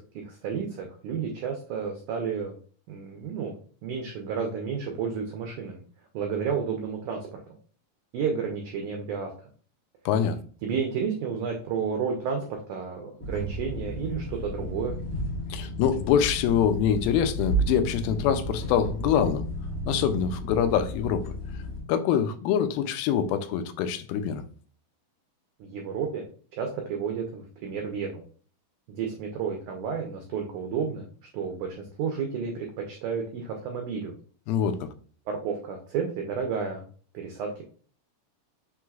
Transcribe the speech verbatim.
таких столицах люди часто стали, м, ну, меньше, гораздо меньше пользуются машинами, благодаря удобному транспорту и ограничениям для авто. Понятно. Тебе интереснее узнать про роль транспорта, ограничения или что-то другое? Ну, больше всего мне интересно, где общественный транспорт стал главным, особенно в городах Европы. Какой город лучше всего подходит в качестве примера? В Европе часто приводят в пример Вену. Здесь метро и трамваи настолько удобны, что большинство жителей предпочитают их автомобилю. Ну, вот как. Парковка в центре дорогая, пересадки